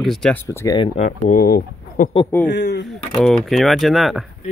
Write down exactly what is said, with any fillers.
He's desperate to get in. Uh, whoa. Oh, can you imagine that?